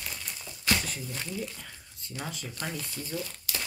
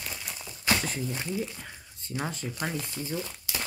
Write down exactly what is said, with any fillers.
Je vais y arriver, sinon je vais prendre les ciseaux